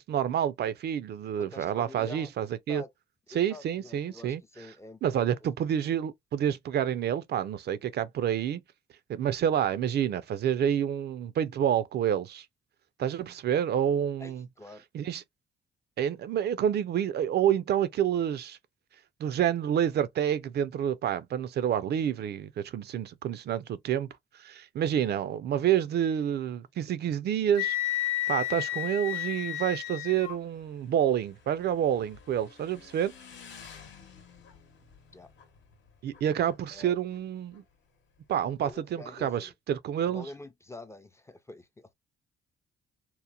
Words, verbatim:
normal, pai e filho, de, lá faz isto, faz aquilo. Sim, sim, sim, sim. Mas olha que tu podias, podias pegarem nele, pá, não sei o que é que há por aí, mas sei lá, imagina, fazer aí um paintball com eles. Estás a perceber? Ou um. Ai, claro. Existe... Eu quando digo isso, ou então aqueles do género laser tag dentro, pá, para não ser ao ar livre e as condicionantes do tempo. Imagina, uma vez de quinze em quinze dias, pá, estás com eles e vais fazer um bowling, vais jogar bowling com eles, estás a perceber? Yeah. E, e acaba por ser um, pá, um passatempo que acabas de ter com eles. É muito pesado ainda.